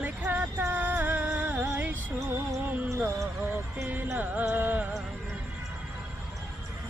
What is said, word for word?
খাতায় শূন্য পেলাম।